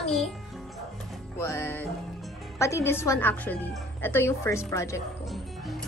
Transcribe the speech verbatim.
One. Pati this one actually. Ito yung first project ko.